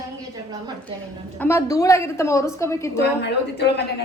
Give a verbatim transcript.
ಅಮ್ಮ ಧೂಳಾಗಿರುತ್ತಮ್ಮ ಒರೆಸ್ಕೋಬೇಕಿತ್ತು.